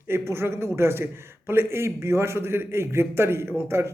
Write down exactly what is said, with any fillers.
এই প্রশ্ন কিন্তু উঠে আসছে। ফলে এই বিভাস সদীকের এই গ্রেপ্তারি এবং তার